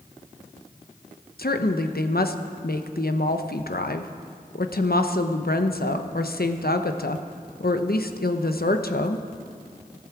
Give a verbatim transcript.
Certainly they must make the Amalfi drive, or to Massa Lubrenza, or Saint Agata, or at least Il Deserto.